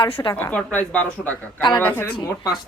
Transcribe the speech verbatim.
বারোশো টাকা, offer price বারোশো টাকা। কালার আছে মোট পাঁচটা।